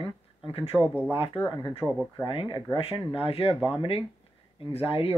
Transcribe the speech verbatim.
uncontrollable laughter, uncontrollable crying, aggression, nausea, vomiting, anxiety,